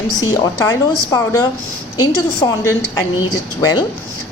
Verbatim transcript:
M C or Tylose powder into the fondant and knead it well.